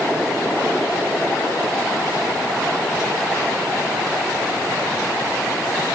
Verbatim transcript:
(no speech)